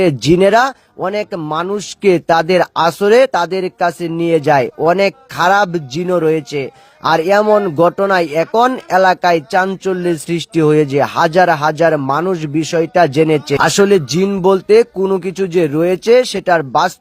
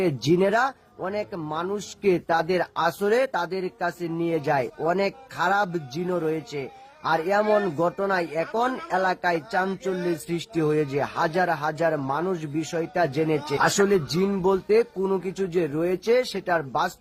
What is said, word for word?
জিনেরা অনেক মানুষকে তাদের আসরে তাদের কাছে নিয়ে যায়, অনেক খারাপ জিনও রয়েছে। আর এমন ঘটনায় এখন এলাকায় চাঞ্চল্যের সৃষ্টি হয়েছে, হাজার হাজার মানুষ বিষয়টা জেনেছে। আসলে জিন বলতে কোনো কিছু যে রয়েছে সেটার বাস্তব